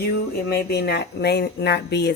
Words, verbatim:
you, it may be not may not be